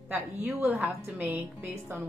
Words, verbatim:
that you will have to make based on